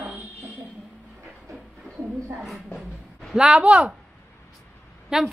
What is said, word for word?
Labo.